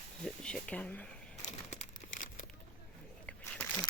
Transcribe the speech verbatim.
Şeker mi? Çok